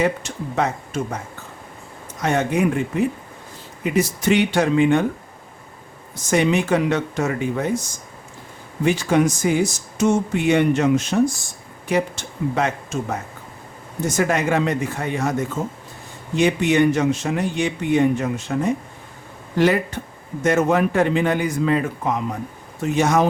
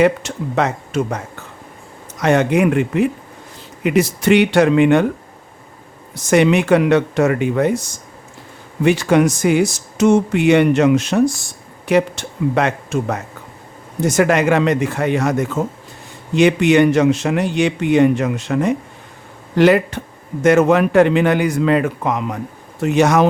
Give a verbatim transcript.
kept back to back. I again repeat, it is three terminal semiconductor device which consists two P N junctions kept back to back. जैसे diagram में दिखा है, यहाँ देखो, ये P N junction है, ये P N जंक्शन है. Late there one terminal is made common, तो यहाँ